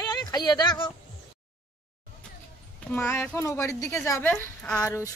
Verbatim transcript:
খাইয়ে দেখো। মা এখন ও বাড়ির দিকে যাবে আর